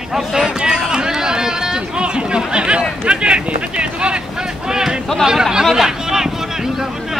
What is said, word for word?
手把我打过来。